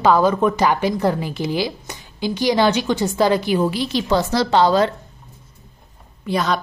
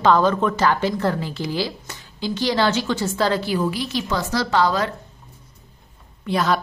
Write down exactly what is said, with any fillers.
Power को tap in करने के लिए। इनकी एनर्जी कुछ इस तरह की होगी कि पर्सनल पावर यहाँ